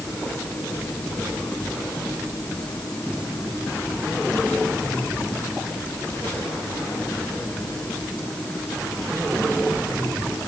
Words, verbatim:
(no speech)